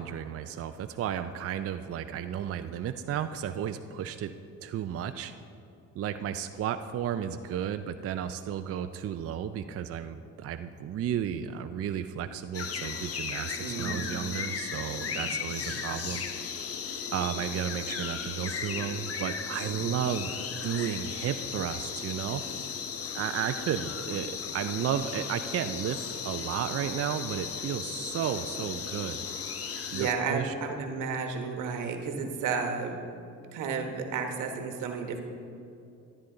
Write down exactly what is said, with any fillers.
injuring myself. That's why I'm kind of like, I know my limits now because I've always pushed it too much. Like my squat form is good, but then I'll still go too low because I'm I'm really, uh, really flexible because I did gymnastics when I was younger, so that's always a problem. Um, I gotta make sure not to go too low, but I love doing hip thrusts, you know? I, I could, it, I love, it, I can't lift a lot right now, but it feels so, so good. The Yeah, finish, I, I would imagine, right? Because it's uh, kind of accessing so many different